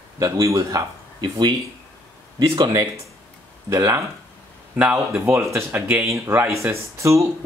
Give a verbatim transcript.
that we will have. If we disconnect the lamp, now the voltage again rises to